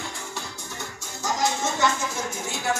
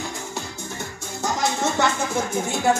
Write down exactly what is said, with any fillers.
Bapak Ibu praktek berdiri dan